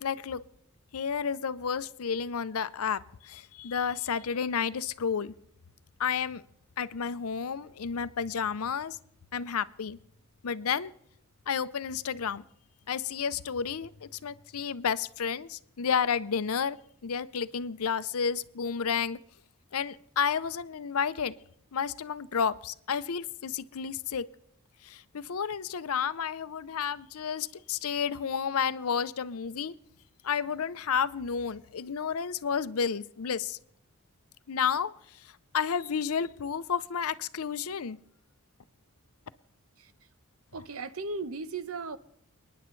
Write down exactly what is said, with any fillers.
Like, look, here is the worst feeling on the app, the Saturday night scroll. I am at my home in my pajamas, I'm happy. But then I open Instagram. I see a story, it's my three best friends. They are at dinner, they are clicking glasses, boomerang, and I wasn't invited. My stomach drops. I feel physically sick. Before Instagram, I would have just stayed home and watched a movie. I wouldn't have known. Ignorance was bil- bliss. Now, I have visual proof of my exclusion. Okay, I think this is a